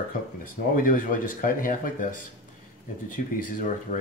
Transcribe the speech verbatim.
Cooking this. And all we do is really just cut it in half like this into two pieces or three.